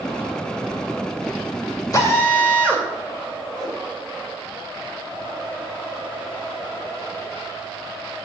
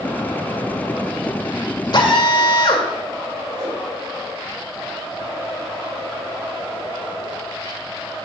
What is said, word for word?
(no speech)